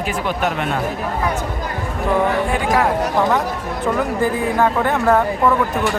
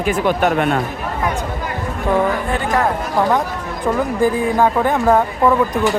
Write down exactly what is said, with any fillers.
কিছু করতে পারবে না। আচ্ছা, তো এরিকা মামা চলুন দেরি না করে আমরা পরবর্তী